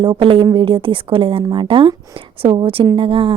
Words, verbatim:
లోపల ఏం video తీసుకోలేదన్నమాట. So చిన్నగా